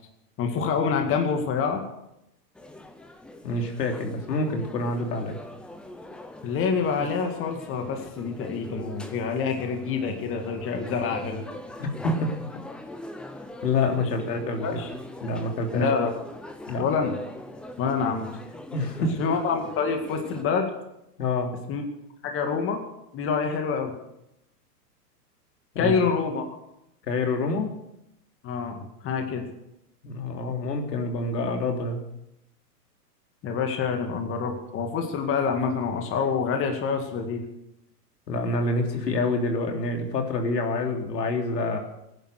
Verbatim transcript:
منفوخة قوي من على الجنب ورفيعة. مش فاكر بس ممكن تكون عدت عليا. اللي هي بيبقى عليها صلصة بس دي تقريبا، وبيبقى عليها جرجيدة كده مش عارف زرعة كده. لا ما شفتهاش قبل كده. لا ما اكلتهاش. لا لا ولا انا ولا انا عملت. مش في مطعم طيب في وسط البلد اه اسمه حاجة روما، بيقولوا عليه حلو قوي. كايرو روما. كايرو روما؟ اه حاجة كده. اه ممكن نبقى نجربها يا باشا، نبقى نجربها. هو في وسط البلد عامة، وأسعاره غالية شوية بس لذيذ. لا انا اللي نفسي فيه قوي دلوقتي الفترة دي، وعايز وعايز